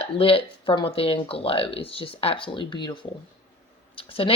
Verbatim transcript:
lit from within glow. It's just absolutely beautiful. So next